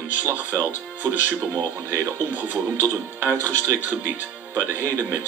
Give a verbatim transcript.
Een slagveld voor de supermogendheden omgevormd tot een uitgestrekt gebied waar de hele mens